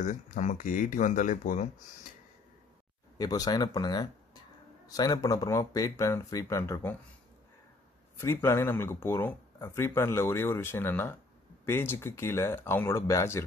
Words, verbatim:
இது நமக்கு எயிட்டி வந்தாலே போதும். இப்போ சைன்அப் பண்ணுங்கள். சைன்அப் பண்ண அப்புறமா paid plan and free plan இருக்கும். ஃப்ரீ பிளானே நம்மளுக்கு போகிறோம். ஃப்ரீ பிளானில் ஒரே ஒரு விஷயம் என்னென்னா, பேஜுக்கு கீழே அவங்களோட பேட்ச் இருக்கும்.